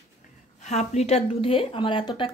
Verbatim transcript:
half litre দুধে আমার এতটা